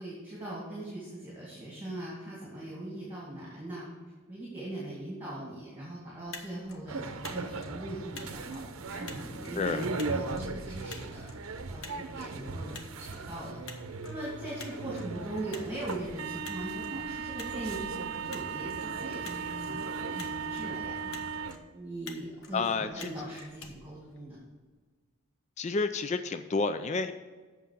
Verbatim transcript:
会知道根据自己的学生啊，他怎么由易到难呐，就一点点地引导你，然后达到最后的这个学的目的。嗯，是。我觉得自己呃，也是可以学到的。那么在这个过程中，有没有那种情况说，老师这个建议是不是对自己就是想法不太一致了呀？你会怎么啊，其跟导师进行沟通呢？其实其实挺多的，因为